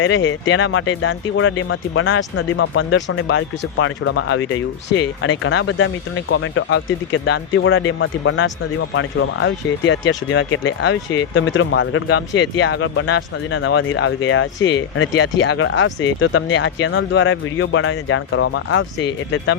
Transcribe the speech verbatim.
રહે તેના માટે દાંતીવાડા ડેમમાંથી બનાસ નદીમાં પંદરસો ને બાર ક્યુસેક પાણી છોડવામાં આવી રહ્યું છે અને ઘણા બધા મિત્રોની કોમેન્ટો આવતી હતી કે દાંતીવાડા ડેમમાંથી બનાસ નદીમાં પાણી છોડવામાં આવ્યું છે તે અત્યાર સુધીમાં કેટલે આવ્યું છે તો મિત્રો માલગઢ ગામ છે ત્યાં આગળ બનાસ નદીના નવા નીર આવી ગયા છે અને ત્યાંથી આગળ આવશે તો તમને આ ચેનલ દ્વારા વિડીયો બનાવીને જાણ કરવામાં આવશે એટલે તમે